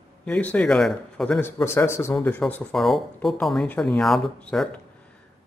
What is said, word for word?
E é isso aí, galera. Fazendo esse processo, vocês vão deixar o seu farol totalmente alinhado, certo?